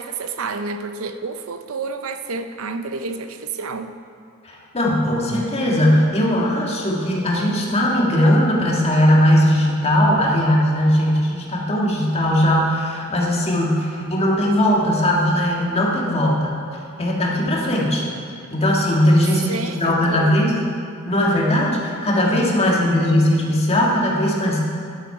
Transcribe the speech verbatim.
necessário, né? Porque o futuro vai ser a inteligência artificial. Não, com certeza. Eu acho que a gente está migrando para essa era mais digital, aliás, né, gente, a gente está tão digital já, mas assim, e não tem volta, sabe, Valéria? Não tem volta. É daqui para frente. Então, assim, inteligência Sim. artificial cada vez, não é verdade? Cada vez mais inteligência artificial, cada vez mais